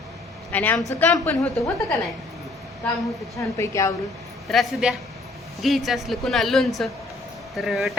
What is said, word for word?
आणि आमचं काम पण होतं होतं का नाही, काम होतं छानपैकी आवरून. तर असं द्या, घ्यायचं असलं कुणाला लोणचं तर